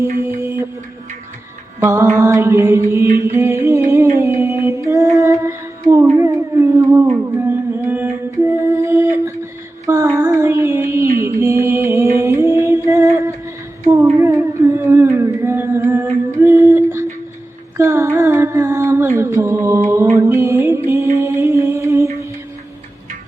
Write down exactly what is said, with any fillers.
மாயையிலேன உழன்று உழன்று மாயையிலேன உழன்று உழன்று காணாமல் போனேனே